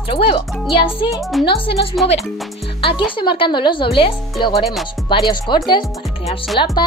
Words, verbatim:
nuestro huevo y así no se nos moverá. Aquí estoy marcando los doblez, luego haremos varios cortes para crear solapa